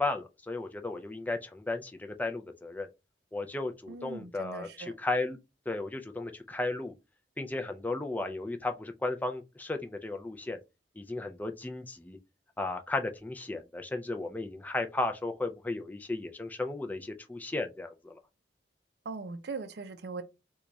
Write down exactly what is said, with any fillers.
办了，所以我觉得我就应该承担起这个带路的责任。我就主动嗯，真的的去是。开对，我就主动的去开路，并且很多路啊，由于它不是官方设定的这种路线，已经很多荆棘啊，看着挺险的，甚至我们已经害怕说会不会有一些野生生物的一些出现这样子了。哦，这个确实挺危